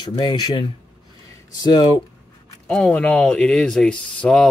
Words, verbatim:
information. So, all in all, it is a solid